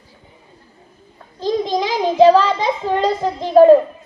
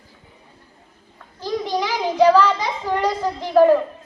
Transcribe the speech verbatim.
ಇಂದಿನ ನಿಜವಾದ ಸುಳ್ಳು ಸುದ್ದಿಗಳು.